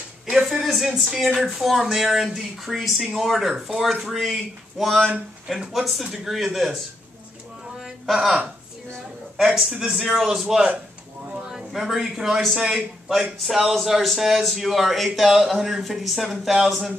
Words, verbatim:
If it is in standard form, they are in decreasing order. Four, three, one, and what's the degree of this? One. Uh-uh. Zero. X to the zero is what? One. Remember, you can always say, like Salazar says, you are eight hundred fifty-seven thousand